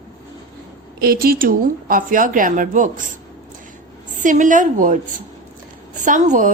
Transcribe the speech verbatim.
eighty-two of your grammar books. Similar words. Some words